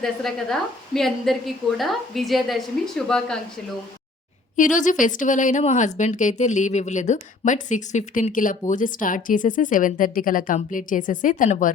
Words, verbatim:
దసరా కదా, మీ అందరికీ కూడా విజయదశమి శుభాకాంక్షలు. ఈరోజు ఫెస్టివల్ అయినా మా హస్బెండ్కి అయితే లీవ్ ఇవ్వలేదు. బట్ సిక్స్ ఫిఫ్టీన్కి ఇలా పూజ స్టార్ట్ చేసేసి సెవెన్ థర్టీకి అలా కంప్లీట్ చేసేసి తన వర్క్